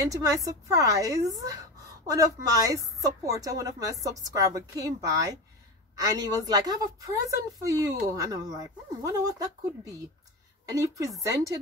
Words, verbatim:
And to my surprise, one of my supporter, one of my subscribers came by and he was like, I have a present for you. And I was like, hmm, wonder what that could be. And he presented